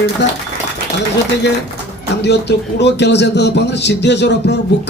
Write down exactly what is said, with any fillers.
ಅದರ ಜೊತೆಗೆ ನಮ್ದು ಇವತ್ತು ಕೂಡುವ ಕೆಲಸ ಎಂತದಪ್ಪ ಅಂದ್ರೆ ಸಿದ್ದೇಶ್ವರಪ್ಪನವ್ರ ಬುಕ್